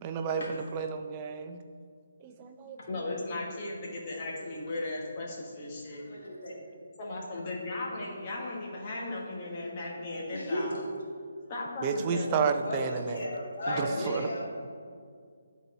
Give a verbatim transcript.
Ain't nobody finna play no game. No, it's not kids to get to ask me weird ass questions and shit. Talking about some, but y'all ain't y'all ain't even had no internet back then, did y'all? Stop. Bitch, we started the internet. The fuck.